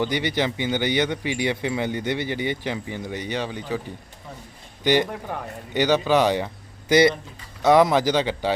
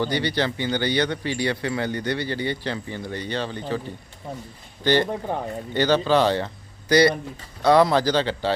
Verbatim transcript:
ਉਹਦੀ ਵੀ ਚੈਂਪੀਅਨ ਰਹੀ ਆ ਤੇ ਪੀਡੀਐਫ ਐਮਐਲਈ ਦੇ ਵੀ ਜਿਹੜੀ ਇਹ ਚੈਂਪੀਅਨ ਰਹੀ ਆ ਵਾਲੀ ਝੋਟੀ। ਹਾਂਜੀ ਤੇ ਇਹਦਾ ਭਰਾ ਆ ਜੀ, ਇਹਦਾ ਭਰਾ ਆ ਤੇ ਆ ਮੱਝ ਦਾ ਕੱਟਾ।